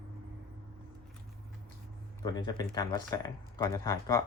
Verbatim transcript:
ตัวนี้จะเป็นการวัดแสงก่อนจะถ่ายก็